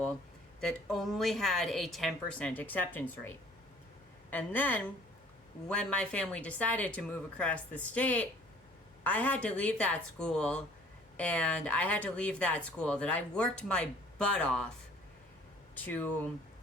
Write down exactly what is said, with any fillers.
that only had a ten percent acceptance rate. And then when my family decided to move across the state, I had to leave that school, and I had to leave that school that I worked my butt off to